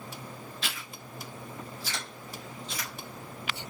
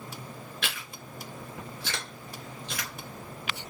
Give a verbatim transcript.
(no speech)